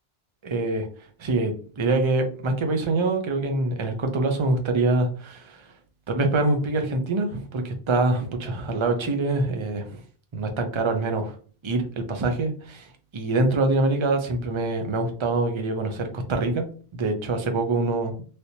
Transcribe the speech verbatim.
Eh, sí, diría que más que país soñado, creo que en, en el corto plazo me gustaría tal vez pegarme un pique a Argentina, porque está, pucha, al lado de Chile, eh, no es tan caro al menos ir el pasaje. Y dentro de Latinoamérica siempre me, me ha gustado y quería conocer Costa Rica. De hecho, hace poco uno